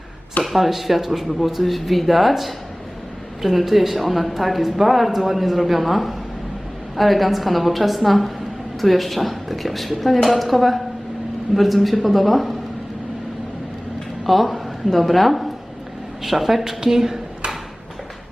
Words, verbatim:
Zapalę światło, żeby było coś widać. Prezentuje się ona tak, jest bardzo ładnie zrobiona. Elegancka, nowoczesna. Tu jeszcze takie oświetlenie dodatkowe. Bardzo mi się podoba. O, dobra. Szafeczki.